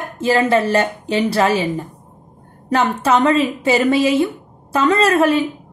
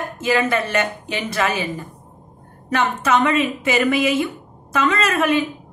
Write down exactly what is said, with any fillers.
இரண்டல்ல என்றால் என்ன? நம் தமிழின் பெருமையையும் தமிழர்களின்